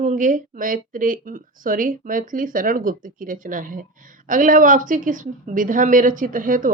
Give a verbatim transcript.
होंगे मैत्री सॉरी मैथिली शरण गुप्त की रचना है। अगला वापसी किस विधा में रचित है? तो